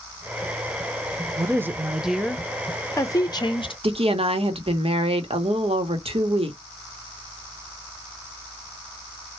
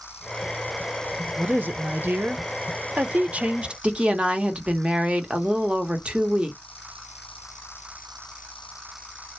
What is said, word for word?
What is it, my dear? Has he changed? Dickie and I had been married a little over two weeks.